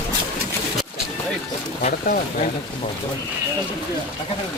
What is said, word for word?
పడతా